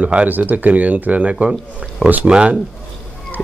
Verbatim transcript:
Xaarisata kër Yonent la nekkoon Ousmane